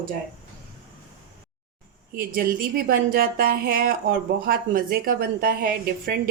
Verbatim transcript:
जाए। ये जल्दी भी बन जाता है और बहुत मज़े का बनता है। डिफरेंट